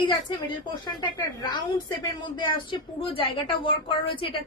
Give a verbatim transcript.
ঠিক আছে, মিডল পোর্শনটা একটা রাউন্ড শেপের মধ্যে আসছে, পুরো জায়গাটা ওয়ার্ক করা রয়েছে। এটা